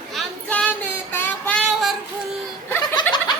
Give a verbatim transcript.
आमचा नेता पॉवरफुल.